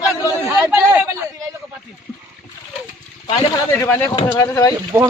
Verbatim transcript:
বাইরে খারাপ দেখে বাইরে কত খারাপ ভাই